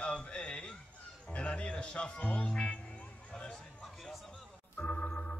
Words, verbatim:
of A, and I need a shuffle.